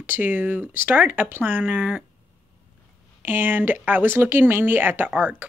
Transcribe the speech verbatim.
to start a planner, and I was looking mainly at the ARC